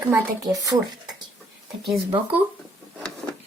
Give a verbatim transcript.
Ma takie furtki, takie z boku.